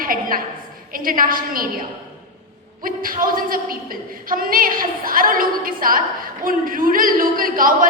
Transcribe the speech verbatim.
headlines, international media, with thousands of people. हमने हजारों लोगों के साथ उन रूरल लोकल गाँव